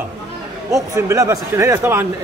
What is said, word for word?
اقسم بالله، بس عشان هي طبعا